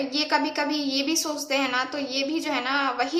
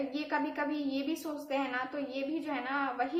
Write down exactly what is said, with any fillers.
ये कभी कभी ये भी सोचते हैं ना, तो ये भी जो है ना वही